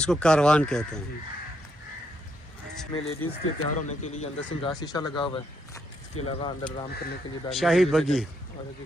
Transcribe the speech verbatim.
इसको कारवान कहते हैं। इसमें लेडीज के तैयार होने के लिए अंदर सिंगार शीशा लगा हुआ है, इसके अलावा अंदर आराम करने के लिए शाही बगी।